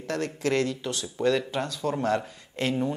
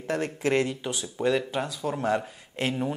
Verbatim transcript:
tarjeta de crédito se puede transformar en un